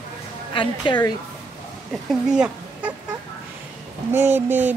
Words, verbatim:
and Terry. Mia. May, may.